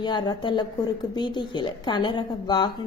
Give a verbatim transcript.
ரத்தல குறுக்கு வீதியில் கனரக வாகன